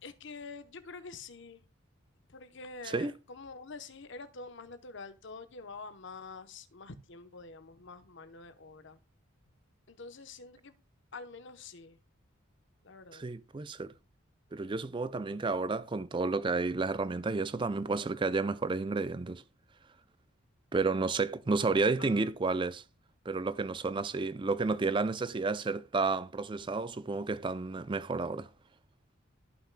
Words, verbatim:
Es que yo creo que sí, porque ¿Sí? como vos decís, era todo más natural, todo llevaba más, más tiempo, digamos, más mano de obra. Entonces siento que al menos sí, la verdad. Sí, puede ser. Pero yo supongo también que ahora con todo lo que hay, las herramientas y eso también puede ser que haya mejores ingredientes. Pero no sé, cu- no sabría distinguir Ah, cuáles. Pero los que no son así, los que no tienen la necesidad de ser tan procesados, supongo que están mejor ahora.